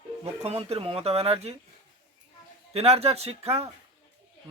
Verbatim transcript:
মুখ্যমন্ত্রী মমতা ব্যানার্জি তেনার যা শিক্ষা